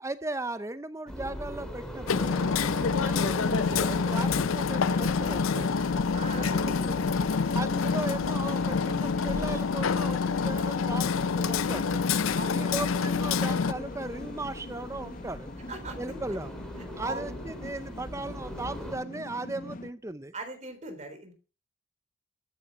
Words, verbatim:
అయితే ఆ రెండు మూడు జాగాల్లో పెట్టినప్పుడు అందులో ఏమో ఒక చిన్న పిల్లలు కూడా అందులో దాని తాలూకా రింగ్ మాస్టర్ ఎవడో ఉంటాడు ఎలుకల్లో. అది వచ్చి దీన్ని పటాలను తాపుదాన్ని అదేమో తింటుంది. అది తింటుంది అది